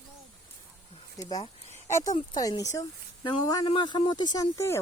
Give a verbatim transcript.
Diba? Etong triniso. Nanguha ng mga kamote sante.